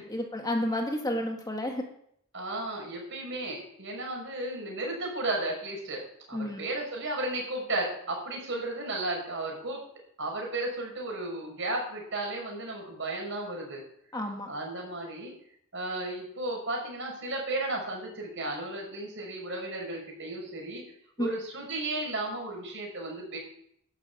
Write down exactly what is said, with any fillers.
இது பண் அந்த மாதிரி சொல்லணும் போல. ஆ எப்பயுமே. ஏன்னா வந்து இந்த நிறுத்தக்கூடாது அட்லீஸ்ட். அவர் ம். பேர சொல்லி அவர் என்னை கூப்பிட்டாரு. அப்படி சொல்றது நல்லா இருக்கு. அவர் கூப்ட்டு அவர் பேர சொல்லிட்டு ஒரு கேப் விட்டாலே வந்து நமக்கு பயம் தான் வருது. ஆமா. அந்த மாரி. அ இப்போ பார்த்தீங்கன்னா, சில பேர நான் சந்திச்சிருக்கேன். அலுவலகத்திலயும் சரி, உறவினர்கள் கிட்டயும் சரி, ம். ஒரு ஸ்ருதியே இல்லாம ஒரு விஷயத்த வந்து